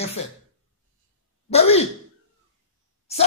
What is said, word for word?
fait. Ben oui,